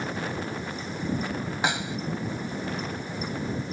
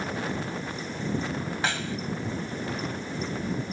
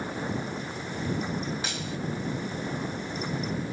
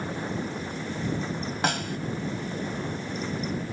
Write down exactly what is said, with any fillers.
(no speech)